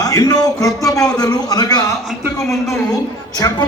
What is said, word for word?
ఎన్నో క్రొత్త బోధలు అనగా అంతకు ముందు చెప్ప